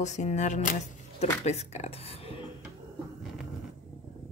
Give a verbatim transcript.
Cocinar nuestro pescado.